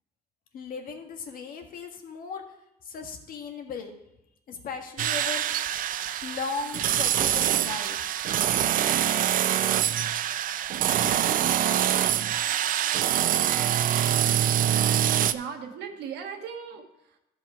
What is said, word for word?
Living this way feels more sustainable, especially over long stretches of life. Yeah, definitely. And I think